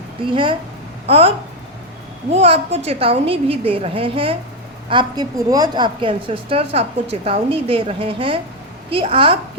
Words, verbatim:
है और वो आपको चेतावनी भी दे रहे हैं। आपके पूर्वज, आपके एंसेस्टर्स आपको चेतावनी दे रहे हैं कि आप